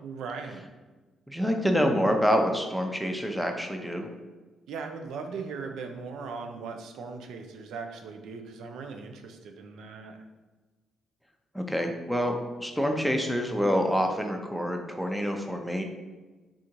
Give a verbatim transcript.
Right. Would you like to know more about what storm chasers actually do? Yeah, I would love to hear a bit more on what storm chasers actually do because I'm really interested in that. Okay, well, storm chasers will often record tornado formation